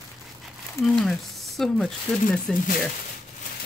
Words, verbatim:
Mm, there's so much goodness in here.